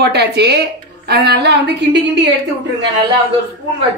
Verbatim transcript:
போட்டாச்சு. அது நல்லா வந்து கிண்டி கிண்டி எடுத்து விட்டுருங்க. நல்லா வந்து ஒரு ஸ்பூன் வச்சு